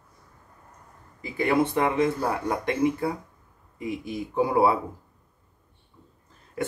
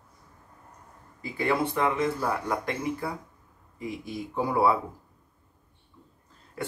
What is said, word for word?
Y quería mostrarles la, la técnica y, y cómo lo hago.